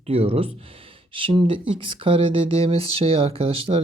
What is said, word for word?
diyoruz. Şimdi x kare dediğimiz şey arkadaşlar